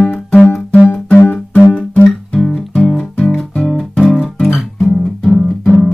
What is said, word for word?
(no speech)